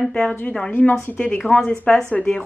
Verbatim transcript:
Perdu dans l'immensité des grands espaces des